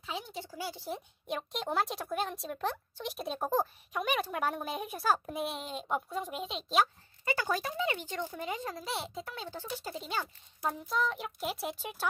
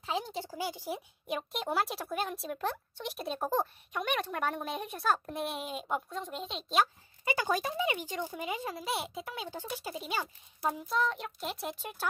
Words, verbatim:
다혜님께서 구매해주신 이렇게 오만 칠천구백 원치 물품 소개시켜드릴 거고, 경매로 정말 많은 구매를 해주셔서 분해 뭐 구성 소개해드릴게요. 일단 거의 떡매를 위주로 구매를 해주셨는데 대떡매부터 소개시켜드리면, 먼저 이렇게 제 출처